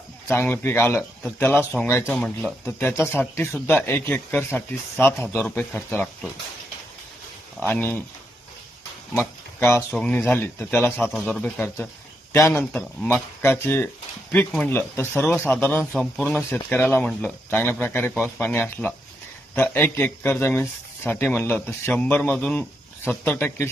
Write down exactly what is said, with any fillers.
चांगलं पीक आलं तर त्याला सोंगायचं म्हटलं तर त्याच्यासाठी सुद्धा एक एकरसाठी सात हजार रुपये खर्च लागतो. आणि मक्का सोंगणी झाली तर त्याला सात हजार रुपये खर्च. त्यानंतर मक्काचे पीक म्हटलं तर सर्वसाधारण संपूर्ण शेतकऱ्याला म्हटलं चांगल्या प्रकारे पाऊस पाणी असला तर एक एकर जमीनसाठी म्हटलं तर शंभर मधून सत्तर टक्के